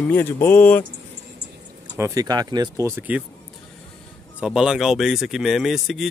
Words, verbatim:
Minha de boa. Vamos ficar aqui nesse posto aqui. Só balangar o beijo aqui mesmo e seguir